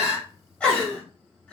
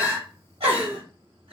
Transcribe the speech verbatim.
(no speech)